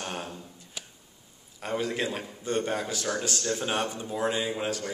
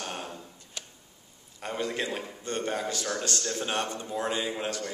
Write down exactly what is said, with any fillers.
Um, I was, again, like the back was starting to stiffen up in the morning when I was waking